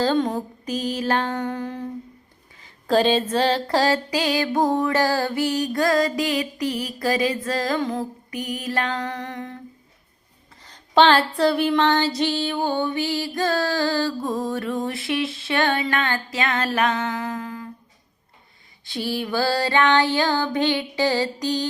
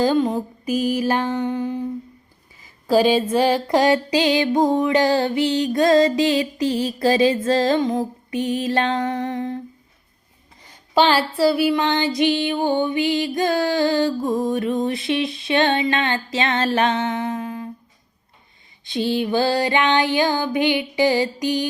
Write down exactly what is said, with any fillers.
मुक्तीला. कर्ज खते बुडवी ग देती कर्ज मुक्तीला. पाचवी माझी ओवी ग गुरु शिष्य नात्याला. शिवराय भेटती